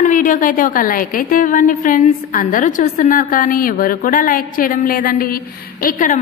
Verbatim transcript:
వీడియోకి అయితే ఒక లైక్ అయితే ఇవ్వండి ఫ్రెండ్స్. అందరూ చూస్తున్నారు కానీ ఎవరు కూడా లైక్ చేయడం లేదండి. ఇక్కడ